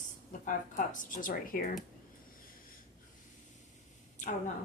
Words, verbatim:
the Five of Cups, which is right here. Oh no,